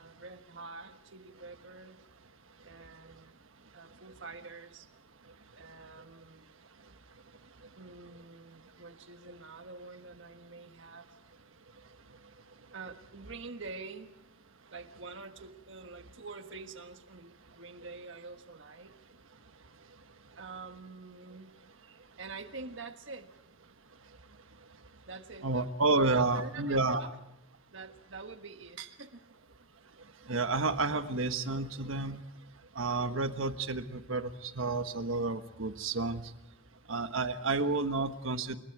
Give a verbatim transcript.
red hot chili peppers, and uh, Foo Fighters, um, mm, which is another one that I may have. Uh, Green Day, like one or two, uh, like two or three songs from Green Day I also like. Um, and I think that's it. That's it. The, Oh, oh for yeah, alternative yeah, rock, that that would be it. yeah. I, ha- I have listened to them. Uh, Red Hot Chili Peppers has a lot of good songs. Uh, I I will not consider